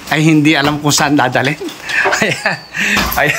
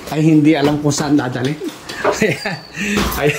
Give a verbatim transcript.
ay hindi alam kung saan dadalhin. Ayan. Ayan.